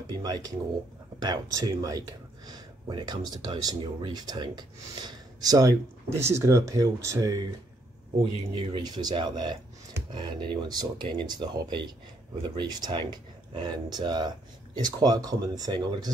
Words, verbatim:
be making or about to make when it comes to dosing your reef tank. So this is going to appeal to all you new reefers out there and anyone sort of getting into the hobby with a reef tank, and uh, it's quite a common thing. I'm going to